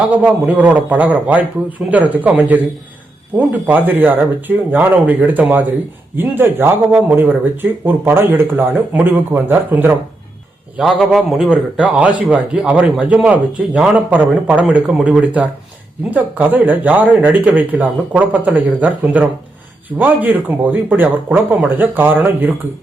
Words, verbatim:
ராகவா முனிவரோட பழகிற வாய்ப்பு சுந்தரத்துக்கு அமைஞ்சது. பூண்டி பாதிரியாரை வச்சு ஞான ஒளி எடுத்த மாதிரி இந்த யாகவா முனிவரை வச்சு ஒரு படம் எடுக்கலான்னு முடிவுக்கு வந்தார் சுந்தரம். யாகவா முனிவர்கிட்ட ஆசி வாங்கி அவரை மையமா வச்சு ஞானப்பறவைன்னு படம் எடுக்க முடிவெடுத்தார். இந்த கதையில யாரை நடிக்க வைக்கலாம்னு குழப்பத்தில் இருந்தார் சுந்தரம். சிவாஜி இருக்கும்போது இப்படி அவர் குழப்பமடைய காரணம் இருக்கு.